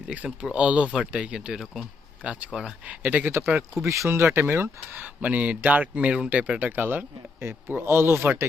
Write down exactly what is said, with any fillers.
দেখছেন পুরো অল ওভারটাই কিন্তু এরকম কাজ করা। এটা কিন্তু আপনার খুবই সুন্দর একটা মেরুন, মানে ডার্ক মেরুন টাইপের একটা কালার, পুরো অল ওভারটা